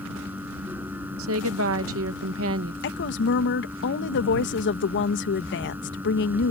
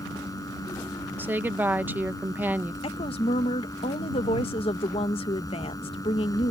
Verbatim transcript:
Say goodbye to your companion. Echoes murmured only the voices of the ones who advanced, bringing new